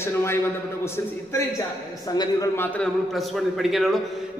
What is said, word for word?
ബന്ധപ്പെട്ട ക്വസ്റ്റ്യൻസ് ഇത്രയും സംഗതികൾ മാത്രമേ നമ്മൾ പ്ലസ് വണ്ണിൽ പഠിക്കാനുള്ളൂ.